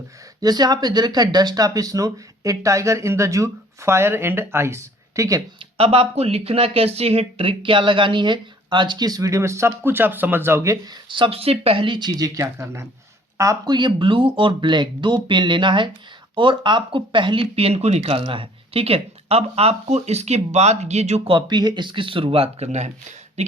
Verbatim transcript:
जैसे यहाँ पे दे रखा है dust of snow, A tiger in the zoo, fire and ice. ठीक है, अब आपको लिखना कैसे है, ट्रिक क्या लगानी है, आज की इस वीडियो में सब कुछ आप समझ जाओगे। सबसे पहली चीजें क्या करना है, आपको ये ब्लू और ब्लैक दो पेन लेना है और आपको पहली पेन को निकालना है। ठीक है, अब आपको इसके बाद ये जो कॉपी है इसकी शुरुआत करना है।